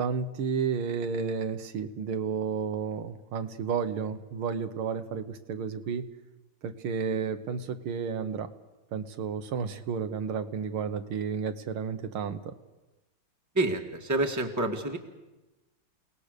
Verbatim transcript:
E sì, devo anzi voglio voglio provare a fare queste cose qui, perché penso che andrà. Penso sono sicuro che andrà, quindi guarda, ti ringrazio veramente tanto. Sì, se avessi ancora bisogno di